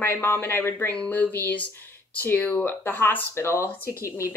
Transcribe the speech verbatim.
My mom and I would bring movies to the hospital to keep me